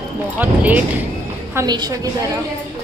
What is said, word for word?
बहुत लेट हमेशा की तरह